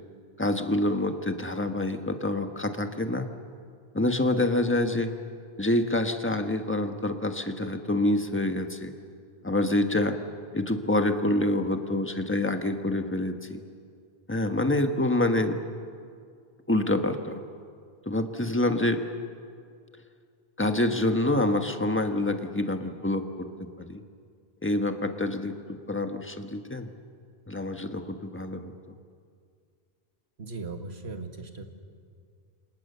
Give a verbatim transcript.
কাজগুলোর মধ্যে ধারাবাহিকতা রক্ষা থাকে না? অনেক সময় দেখা যায় যে, যেই কাজটা আগে করার দরকার সেটা হয়তো মিস হয়ে গেছে। আবার যেইটা একটু পরে করলেও হতো সেটাই আগে করে ফেলেছি। হ্যাঁ? মানে এরকম মানে উল্টাপাল্টা। তো ভাবতেছিলাম যে কাজের জন্য আমার সময়গুলাকে কিভাবে ব্লক করতে পারি? এই ব্যাপারটা যদি একটু পরামর্শ দিতেন, তাহলে আমার জন্য খুবই ভালো হতো। জি, অবশ্যই আমি চেষ্টা